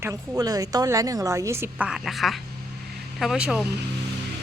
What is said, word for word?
ทั้งคู่เลยต้นละหนึ่งร้อยยี่สิบบาทนะคะท่านผู้ชม